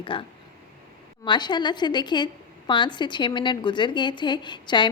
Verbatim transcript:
का। माशाल्लाह से देखिए पाँच से छः मिनट गुजर गए थे। चाय